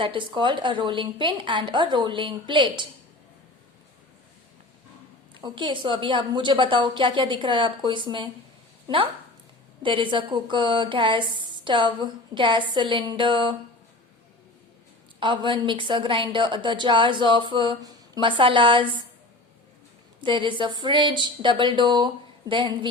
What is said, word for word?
that is called a rolling pin and a rolling plate. Okay, so अभी आप मुझे बताओ क्या क्या दिख रहा है आपको इसमें ना. There is a cooker, gas stove, gas cylinder, oven, mixer grinder, the jars of uh, masalas. There is a fridge, double door. Then we